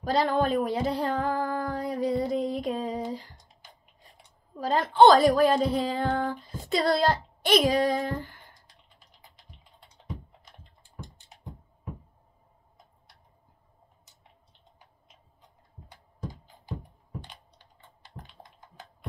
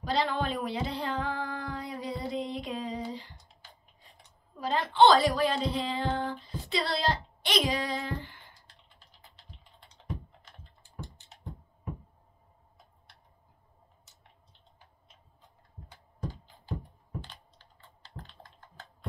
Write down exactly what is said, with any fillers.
Hvordan overlever jeg det her? Jeg ved det ikke. Hvordan overlever jeg det her? Det ved jeg ikke.